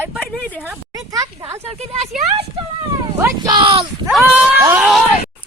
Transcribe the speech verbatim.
পাই নেই রে হ্যাঁ থাক ঢাল সরকে আসি চল ওই চল